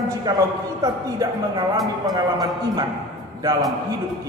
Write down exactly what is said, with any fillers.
Jikalau kita tidak mengalami pengalaman iman dalam hidup kita,